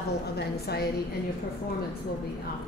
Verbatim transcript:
level of anxiety, and your performance will be up.